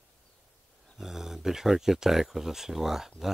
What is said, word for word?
Бельфорд Китая, куда свела, да?